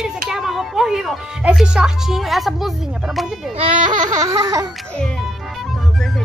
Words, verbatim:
Isso aqui é uma roupa horrível. Esse shortinho, essa blusinha, pelo amor de Deus. É.